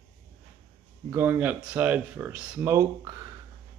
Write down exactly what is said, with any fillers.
going outside for a smoke.